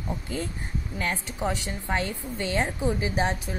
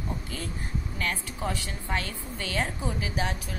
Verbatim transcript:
Okay. Next question five. Where could the children